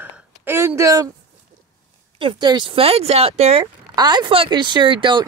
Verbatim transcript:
And, um, if there's feds out there, I fucking sure don't